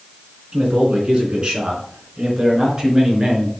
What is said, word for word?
Smith Oldwick is a good shot, and if there are not too many men